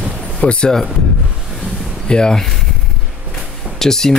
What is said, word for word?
What's up? Yeah. Just see